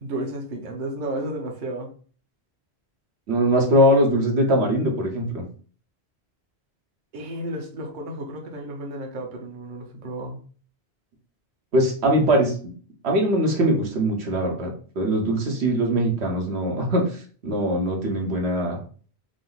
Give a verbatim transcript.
Dulces picantes, no, eso es demasiado. ¿No, no has probado los dulces de tamarindo, por ejemplo? Eh, los, los conozco, creo que también los venden acá, pero no, no los he probado. Pues a mi parece, a mí no, no es que me gusten mucho, la verdad. Los dulces sí, los mexicanos no, no, no tienen buena,